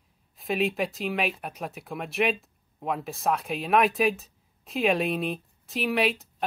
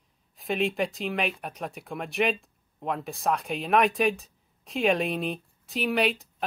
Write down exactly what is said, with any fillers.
Felipe teammate Atletico Madrid, Wan-Bissaka United, Chiellini teammate